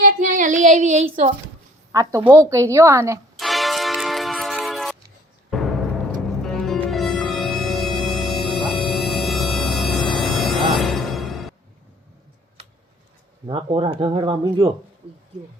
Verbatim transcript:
અહીંયા લઈ આવી આઈસો આ તો બહુ કર્યો આને ના કોરા ઢહડવા માંડ્યો